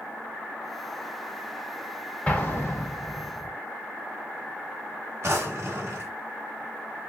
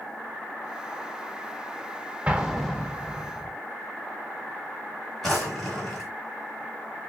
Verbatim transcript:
(no speech)